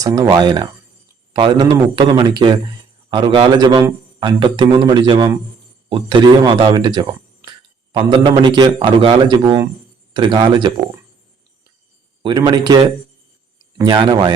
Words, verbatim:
സംഘ വായന. പതിനൊന്ന് മുപ്പത് മണിക്ക് അറുകാല ജപം, അൻപത്തിമൂന്ന് മണി ജപം, ഉത്തരീയ മാതാവിന്റെ ജപം. പന്ത്രണ്ട് മണിക്ക് അറുകാല ജപവും ത്രികാല ജപവും. ഒരു മണിക്ക് ജ്ഞാനവായന.